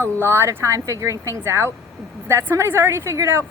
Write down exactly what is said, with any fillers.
a lot of time figuring things out that somebody's already figured out